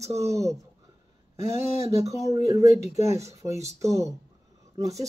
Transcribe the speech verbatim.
top. And they can't raid the guys for his store. Now see